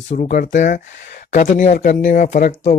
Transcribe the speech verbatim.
शुरू करते हैं। कथनी और करनी में फर्क तो